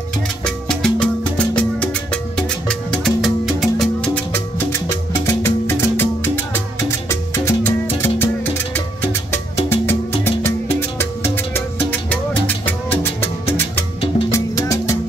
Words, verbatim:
(no speech)